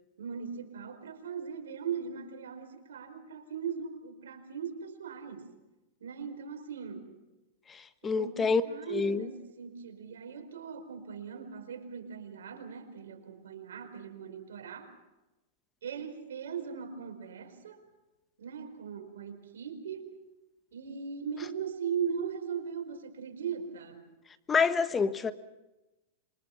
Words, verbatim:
municipal para fazer venda de material reciclável para fins, para fins pessoais, né? Então, assim, Entendi. nesse sentido. E aí eu estou acompanhando, passei para o encarregado, né, para ele acompanhar, para ele monitorar. Ele fez uma conversa, né, com, com a equipe e mesmo assim não resolveu, você acredita? Mas assim, tipo